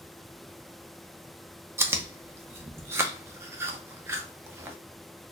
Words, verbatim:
(no speech)